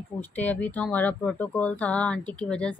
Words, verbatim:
पूछते। अभी तो हमारा प्रोटोकॉल था आंटी की वजह से